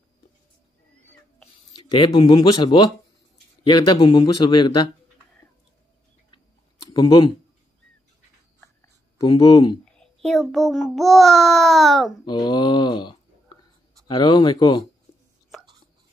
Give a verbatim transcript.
ते बुम बुम को सल्बो एकदा बुम बुम को सल्बो एकदा बुम बुम बुम बुम ये बुम बुम ओ आरो माइको